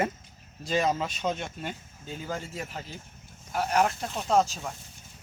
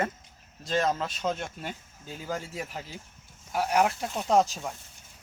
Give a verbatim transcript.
যে আমরা সযত্নে ডেলিভারি দিয়ে থাকি। আর একটা কথা আছে ভাই,